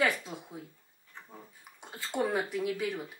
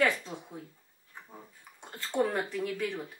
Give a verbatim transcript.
Часть плохой. С комнаты не берет.